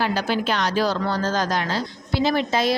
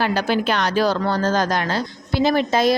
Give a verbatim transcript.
കണ്ടപ്പോൾ എനിക്ക് ആദ്യം ഓർമ്മ വന്നത് അതാണ്. പിന്നെ മിഠായി